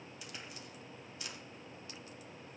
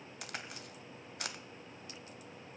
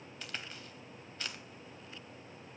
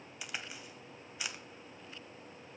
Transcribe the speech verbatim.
(no speech)